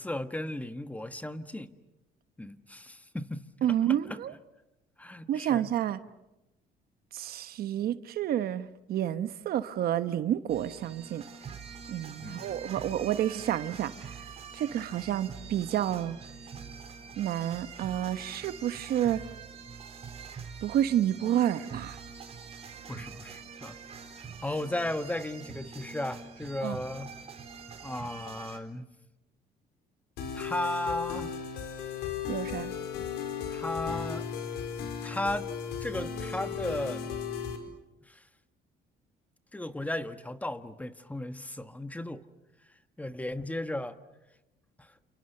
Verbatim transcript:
色跟邻国相近。嗯，嗯，我想一对，下，旗帜颜色和邻国相近。嗯，我嗯，我我我得想一想，这个好像比较难。呃，是不是不会是尼泊尔吧？不是不是啊。好，我再我再给你几个提示啊，这嗯，个啊、它有啥？它它这个它的这个国家有一条道路被称为死亡之路，呃，连接着